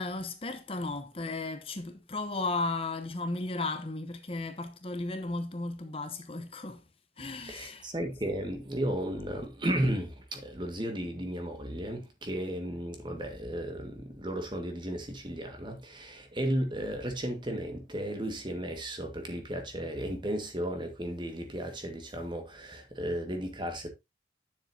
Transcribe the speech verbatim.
Eh, esperta no, eh, ci provo a, diciamo, a migliorarmi perché parto da un livello molto molto basico, ecco. Sai che io ho un, lo zio di, di mia moglie che, mh, vabbè, eh, loro sono di origine siciliana e l- eh, recentemente lui si è messo, perché gli piace, è in pensione, quindi gli piace, diciamo, eh, dedicarsi